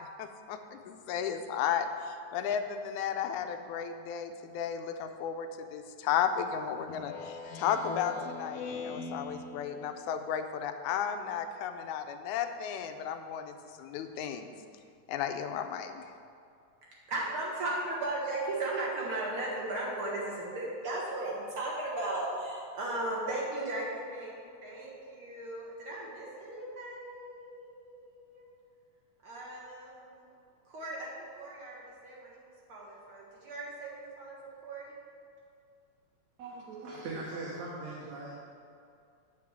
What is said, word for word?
That's all I can say. It's hot. But other than that, I had a great day today. Looking forward to this topic and what we're going to talk about tonight. You know, it's always great. And I'm so grateful that I'm not coming out of nothing, but I'm going into some new things. And I yield my mic. I'm talking about, Jackie, so I'm not coming out of nothing, but I'm going into some new. That's what I'm talking about. Um, thank you, Jackie. Thank you. Did I miss anything? Um, Corey, I think Corey already said where he was calling from. Did you already say where he was calling from, Corey? I think I said something, right?